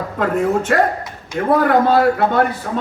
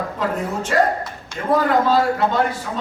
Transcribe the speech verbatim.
પર રહ્યો છે એવા રમારી સમાજ